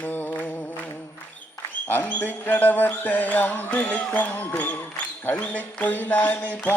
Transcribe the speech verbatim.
അന്തിക്കടവത്തെ അമ്പിളിക്കൊണ്ട് കള്ളിക്കൊയിലാനി